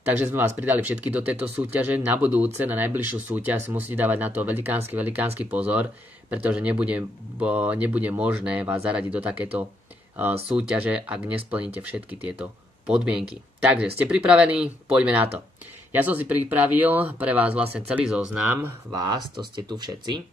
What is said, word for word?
Takže sme vás pridali všetky do tejto súťaže. Na budúce, na najbližšiu súťaž si musíte dávať na to velikánsky, velikánsky pozor, pretože nebude, bo nebude možné vás zaradiť do takéto uh, súťaže, ak nesplníte všetky tieto podmienky. Takže ste pripravení? Poďme na to. Ja som si pripravil pre vás vlastne celý zoznam, vás, to ste tu všetci.